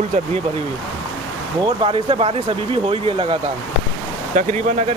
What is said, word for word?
Full चल रही है, भरी हुई। बहुत बारिश है, बारिश अभी भी हो ही है लगातार। तकरीबन अगर